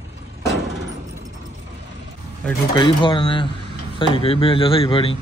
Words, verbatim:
इथों कई फाड़ने सही कई बेल जा सही फड़ी